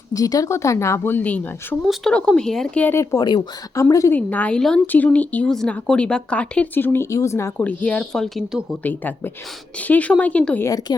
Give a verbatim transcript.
যেটার কথা না বললেই নয়, সমস্ত রকম হেয়ার কেয়ারের পরেও আমরা যদি নাইলন চিরুনি ইউজ না করি বা কাঠের চিরুনি ইউজ না করি, হেয়ার ফল কিন্তু হতেই থাকবে। সেই সময় কিন্তু হেয়ার কেয়ার